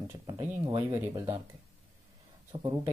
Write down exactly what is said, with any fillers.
Set பண்ணுறீங்க. இங்கே Y variable தான் இருக்குது. ஸோ இப்போ ரூட்